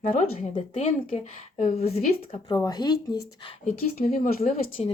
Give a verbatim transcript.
народження дитинки, звістка про вагітність, якісь нові можливості